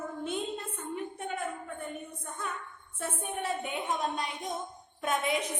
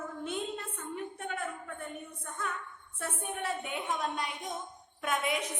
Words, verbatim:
ನೀರಿನ ಸಂಯುಕ್ತಗಳ ರೂಪದಲ್ಲಿಯೂ ಸಹ ಸಸ್ಯಗಳ ದೇಹವನ್ನ ಇದು ಪ್ರವೇಶಿಸ